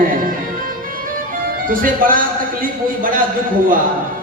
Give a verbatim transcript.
तुझे बड़ा तकलीफ हुई, बड़ा दुख हुआ।